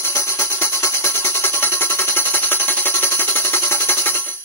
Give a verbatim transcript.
(no speech)